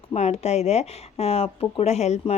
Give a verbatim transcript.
ಮಾಡ್ತಾ ಇದೆ. ಅಪ್ಪು ಕೂಡ ಹೆಲ್ಪ್